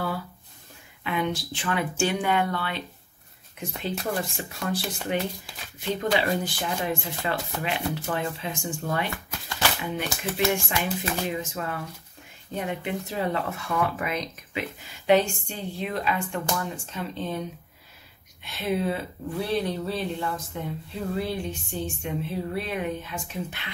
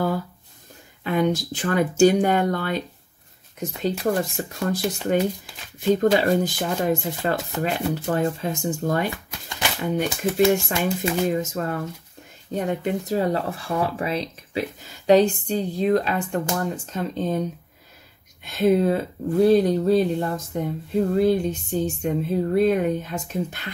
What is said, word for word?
and trying to dim their light, because people have subconsciously, people that are in the shadows have felt threatened by your person's light, and it could be the same for you as well. Yeah, they've been through a lot of heartbreak, but they see you as the one that's come in who really, really loves them, who really sees them, who really has compassion.